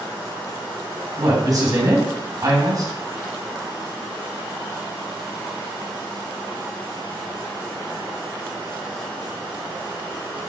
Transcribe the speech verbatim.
What, this is in it? I asked.